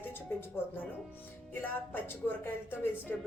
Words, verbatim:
అయితే చూపించబోతున్నాను. ఇలా పచ్చి కూరగాయలతో వెజిటేబుల్